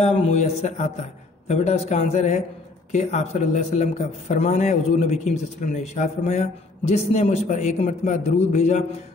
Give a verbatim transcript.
मुयस्सर आता है। तो बेटा उसका आंसर है कि आप सल्लल्लाहु अलैहि वसल्लम का फरमान है, हुजूर नबी करीम सल्लल्लाहु अलैहि वसल्लम ने इरशाद फरमाया, जिसने मुझ पर एक मरतबा दरूद भेजा